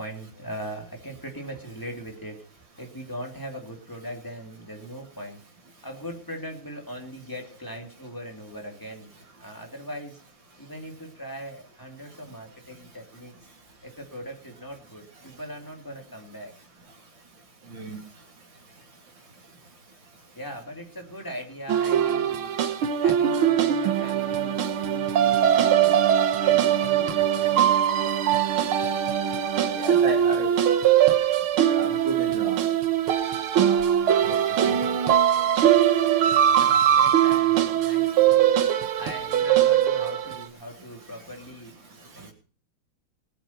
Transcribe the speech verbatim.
point. Uh, I can pretty much relate with it. If we don't have a good product, then there's no point. A good product will only get clients over and over again. Uh, otherwise, even if you try hundreds of marketing techniques, if the product is not good, people are not going to come back. Mm. Yeah, but it's a good idea.